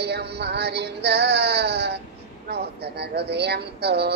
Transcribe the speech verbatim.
హృదయం మారిందా నూతన హృదయంతో